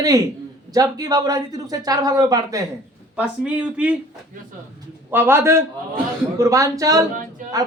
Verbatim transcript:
नहीं, जबकि बाबू राजनीतिक रूप से चार भागों में बांटते हैं, पश्चिमी यूपी, अवध, पूर्वांचल और